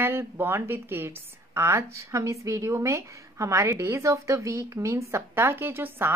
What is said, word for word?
Bond with kids. आज हम इस वीडियो में हमारे days of the week mean सप्ताह के जो सात